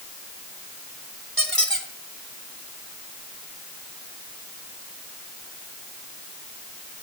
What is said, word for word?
(no speech)